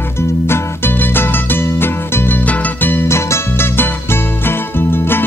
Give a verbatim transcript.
(no speech)